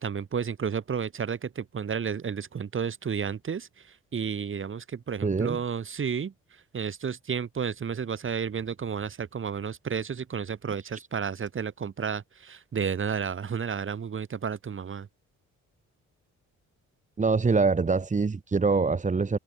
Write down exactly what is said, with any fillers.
También puedes incluso aprovechar de que te pueden dar el, el descuento de estudiantes y digamos que, por Sí. ejemplo, sí, en estos tiempos, en estos meses vas a ir viendo cómo van a estar como a buenos precios y con eso aprovechas para hacerte la compra de una lavadora, una lavadora muy bonita para tu mamá. No, sí, la verdad sí, sí quiero hacerle ese